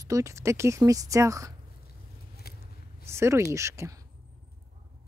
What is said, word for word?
Тут в таких місцях сироїшки.